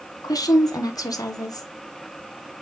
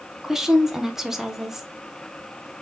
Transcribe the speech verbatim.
Questions and exercises.